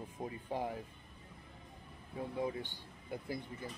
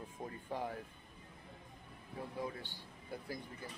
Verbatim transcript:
forty-five, you'll notice that things begin